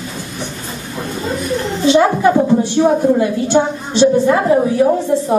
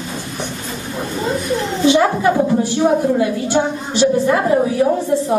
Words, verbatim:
Żabka poprosiła królewicza, żeby zabrał ją ze sobą.